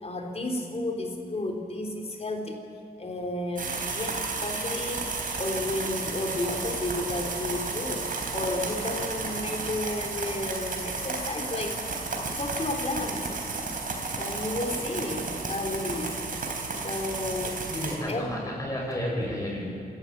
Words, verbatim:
uh, this food is good, this is healthy. Uh, yeah, actually, or will or the opposite that you do, or you can make uh, exercise like talk to a plant, and you will see. Um, uh, Yeah, yeah, I, I, I agree. I agree.